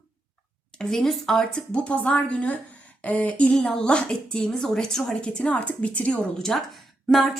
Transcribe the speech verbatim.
Venüs artık bu pazar günü e, illallah ettiğimiz o retro hareketini artık bitiriyor olacak. Merkür